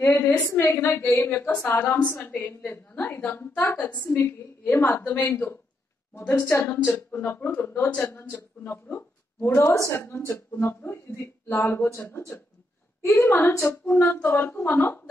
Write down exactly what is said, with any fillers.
ఏ దేశం ఎగిన గేమ్ యొక్క సారాంశం అంటే ఏం లేదు నాన్న. ఇదంతా కలిసి మీకు ఏం అర్థమైందో మొదటి చరణం చెప్పుకున్నప్పుడు, రెండవ చరణం చెప్పుకున్నప్పుడు, మూడవ చరణం చెప్పుకున్నప్పుడు, ఇది నాలుగో చరణం చెప్పుకున్నాం. ఇది మనం చెప్పుకున్నంత వరకు మనం